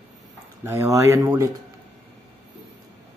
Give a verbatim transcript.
Layawayan mo ulit.